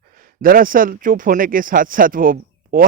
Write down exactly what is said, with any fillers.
दरअसल चुप होने के साथ साथ वो